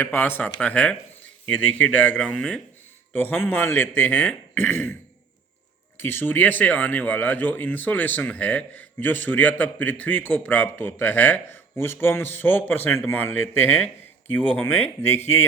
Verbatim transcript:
पास आता है, ये देखिए डायग्राम में, तो हम मान लेते हैं कि सूर्य से आने वाला जो इंसोलेशन है, जो सूर्य तक पृथ्वी को प्राप्त होता है, उसको हम सौ परसेंट मान लेते हैं कि वो हमें, देखिए